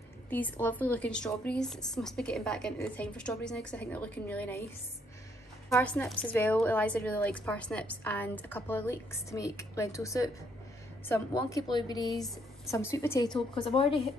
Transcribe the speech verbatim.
these lovely looking strawberries. This must be getting back into the time for strawberries now because I think they're looking really nice. Parsnips as well. Eliza really likes parsnips, and a couple of leeks to make lentil soup. Some wonky blueberries, some sweet potato because I've already